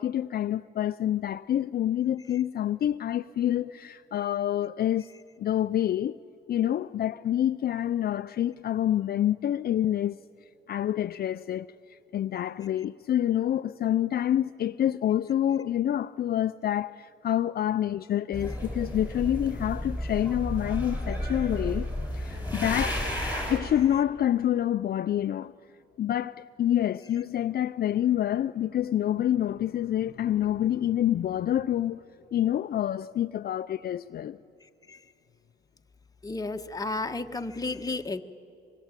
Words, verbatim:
talkative kind of person. That is only the thing. Something I feel uh, is the way, you know, that we can uh, treat our mental illness. I would address it in that way. So you know, sometimes it is also, you know, up to us that how our nature is, because literally we have to train our mind in such a way that it should not control our body, you know. But yes, you said that very well, because nobody notices it and nobody even bother to, you know, uh, speak about it as well. Yes, I completely agree.